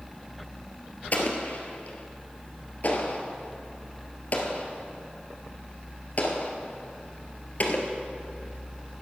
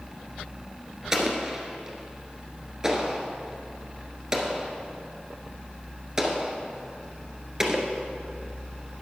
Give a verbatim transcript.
(no speech)